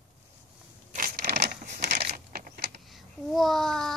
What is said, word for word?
我。